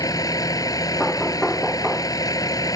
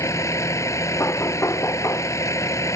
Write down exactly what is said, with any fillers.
(no speech)